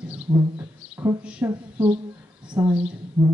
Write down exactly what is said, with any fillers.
rock, cross shuffle, side rock.